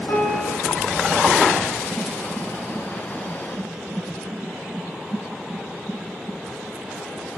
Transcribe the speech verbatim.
(no speech)